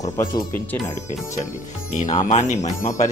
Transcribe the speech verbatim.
కృప చూపించి నడిపించండి. నీ నామాన్ని మహిమపరి